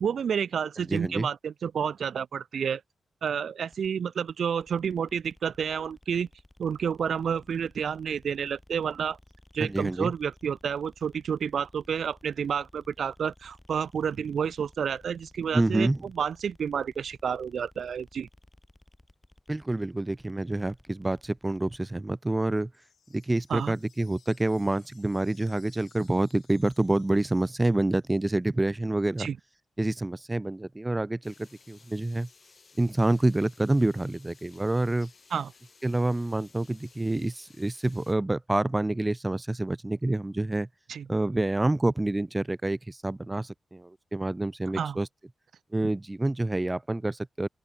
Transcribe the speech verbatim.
वो भी मेरे ख़्याल से हाँ जी, जिम हाँ के जी। माध्यम से बहुत ज़्यादा बढ़ती है। अ, ऐसी मतलब जो छोटी-मोटी दिक्कतें हैं उनकी उनके ऊपर हम फिर ध्यान नहीं देने लगते वरना जो हाँ एक जी, हाँ जी। कमज़ोर व्यक्ति होता है वो छोटी-छोटी बातों पे अपने दिमाग में बिठाकर वह पूरा दिन वही सोचता रहता है जिसकी वज़ह हुँ, से वो हुँ। मानसिक बीमारी का शिकार हो जाता है। जी। बिल्कुल, बिल्कुल। देखिए, मैं जो है आपकी इस बात से पूर्ण रूप से सहमत हूँ और देखिए इस हाँ, प्रकार हाँ। देखिए होता क्या है वो मानसिक बीमारी जो है आगे चलकर बहुत कई बार तो बहुत बड़ी समस्याएँ बन जाती हैं जैसे डिप्रेशन वग़ैरह जी। जैसी समस्याएँ बन जाती हैं और आगे चलकर देखिए उसमें जो है इंसान कोई गलत कदम भी उठा लेता है कई बार और हाँ। इसके अलावा मैं मानता हूँ कि देखिए इस इससे ब अ, ब पार पाने के लिए इस समस्या से बचने के लिए हम जो है जी। अ, व्यायाम को अपनी दिनचर्या का एक हिस्सा बना सकते हैं और उसके माध्यम से हम एक हाँ। स्वस्थ अ, जीवन जो है यापन कर सकते हैं और